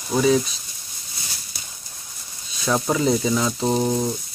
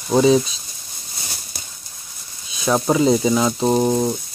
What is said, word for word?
और एक शापर लेके ना तो